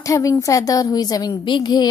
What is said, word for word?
having feather, who is having big hair.